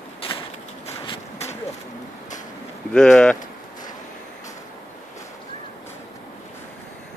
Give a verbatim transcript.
Да.